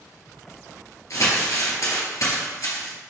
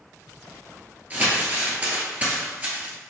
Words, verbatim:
(no speech)